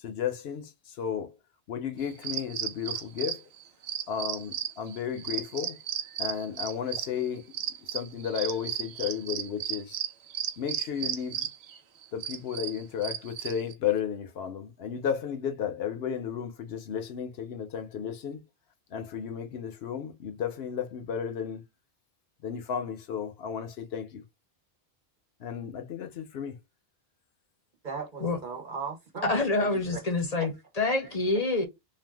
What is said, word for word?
suggestions. So what you gave to me is a beautiful gift. Um, I'm very grateful, and I want to say something that I always say to everybody, which is make sure you leave the people that you interact with today better than you found them. And you definitely did that. Everybody in the room, for just listening, taking the time to listen, and for you making this room, you definitely left me better than than you found me. So I want to say thank you. And I think that's it for me. That was Well, so awesome. I know, I was just gonna say thank you.